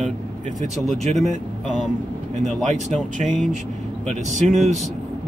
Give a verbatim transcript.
If it's a legitimate um, and the lights don't change, but as soon as